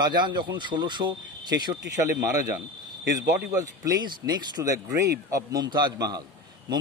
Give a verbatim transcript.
শাহজাহান যখন ষোলোশো ছেষট্টি সালে মারা যান, his body was placed next to the grave of Mumtaz Mahal.